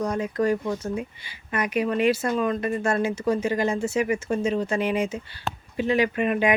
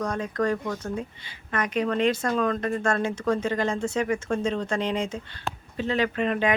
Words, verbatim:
చాలా ఎక్కువైపోతుంది. నాకేమో నీరసంగా ఉంటుంది, దాన్ని ఎత్తుకొని తిరగాలి, ఎంతసేపు ఎత్తుకొని తిరుగుతాను నేనైతే. పిల్లలు ఎప్పుడైనా డాడీ